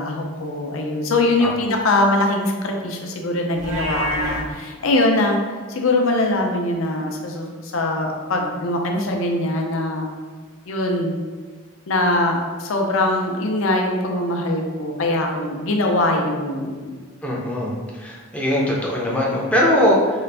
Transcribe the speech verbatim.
Opo, ayun. So yun yung Oo. pinakamalaking sakripisyo siguro na ginawa ko na ayun, na siguro malalaman niya na sa su sa 'pag lumaki na siya ganyan na yun, na sobrang yun nga yung pagmamahal ko kaya ko ginawa yun. Mm. Ayun, totoo naman 'no. Pero